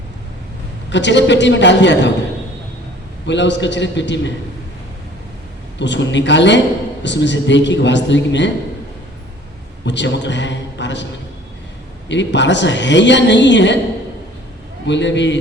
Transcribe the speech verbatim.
कचरे पेटी में डाल दिया था उधर, बोला उस कचरे पेटी में, तो उसको निकाले, उसमें से देखी कि वास्तविक में वो चमक रहा है पारस में। ये भी पारस है या नहीं है, बोले भी